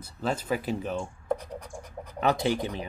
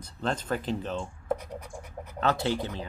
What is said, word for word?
Let's frickin' go. I'll take him here.